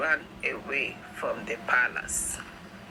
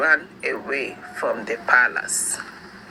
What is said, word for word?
ran away from the palace.